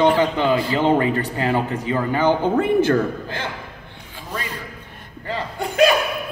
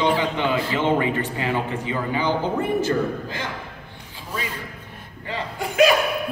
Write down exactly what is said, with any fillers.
off at the Yellow Rangers panel because you are now a ranger. Yeah, I'm a ranger. Yeah.